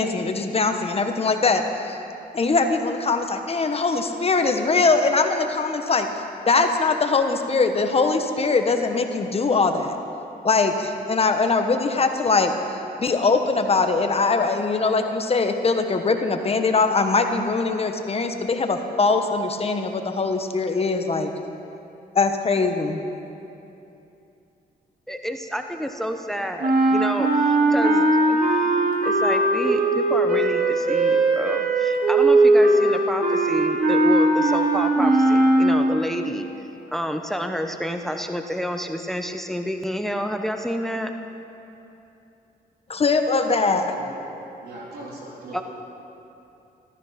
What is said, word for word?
and they're just bouncing and everything like that. And you have people in the comments like, man, the Holy Spirit is real. And I'm in the comments like, that's not the Holy Spirit. The Holy Spirit doesn't make you do all that. Like, and I and I really had to like be open about it. And I, you know, like you said, it feels like you're ripping a Band-Aid off. I might be ruining their experience, but they have a false understanding of what the Holy Spirit is. Like, that's crazy. It's, I think it's so sad, you know, because it's like we, people are really deceived, bro. I don't know if you guys seen the prophecy, the, well, the so-called prophecy, you know, the lady um, telling her experience, how she went to hell, and she was saying she seen Biggie in hell. Have y'all seen that? Clip of that.